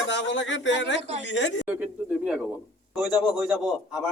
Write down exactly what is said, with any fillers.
কিন্তু দেবী আগমন হৈ যাব হৈ যাব আমাৰ